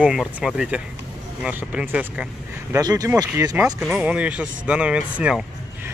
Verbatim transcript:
Walmart, смотрите, наша принцесска. Даже у Тимошки есть маска, но он ее сейчас в данный момент снял.